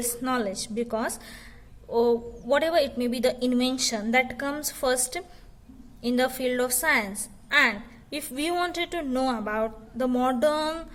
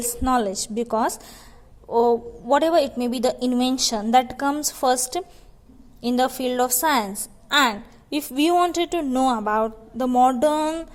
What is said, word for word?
this knowledge, because oh, whatever it may be the invention that comes first in the field of science. And if we wanted to know about the modern